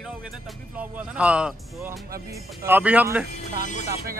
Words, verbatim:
हो गए थे तब भी फ्लॉप हुआ था ना। हाँ तो हम अभी अभी हमने पठान को टापेंगे।